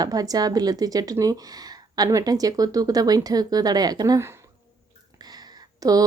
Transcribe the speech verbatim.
भाजा बिलाती चटनी और mitten check को उतू कदा बई ठेक दाड़ा तो